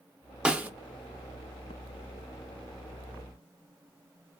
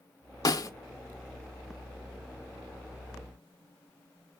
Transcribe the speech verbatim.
(no speech)